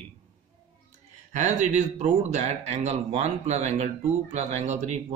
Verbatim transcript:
Hence, it is proved that angle one plus angle two plus angle three equals